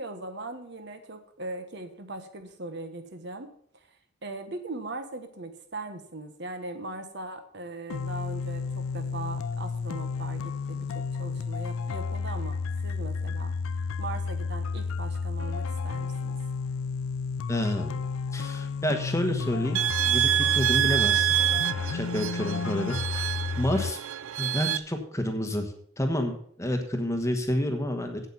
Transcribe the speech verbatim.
O zaman yine çok e, keyifli başka bir soruya geçeceğim. E, bir gün Mars'a gitmek ister misiniz? Yani Mars'a e, daha önce çok defa astronotlar gitti, birçok çalışma yap, yapıldı ama siz mesela Mars'a giden ilk başkan olmak ister misiniz? Ee, Ya şöyle söyleyeyim, gidip gitmedim bilemezsin. Şaka yapıyorum bu arada. Mars bence çok kırmızı. Tamam, evet kırmızıyı seviyorum ama ben de